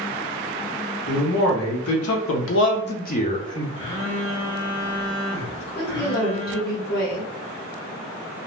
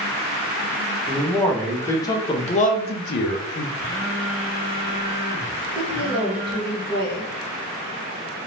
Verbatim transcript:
The morning they took the blood of the deer and... If you learn to be brave,